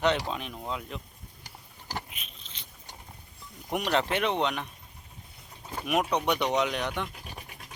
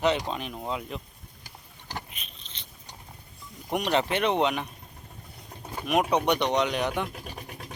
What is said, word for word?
થાય પાણીનો વાલ જો ઘૂમરા ફેરવવાના મોટો બધો વાલે હતો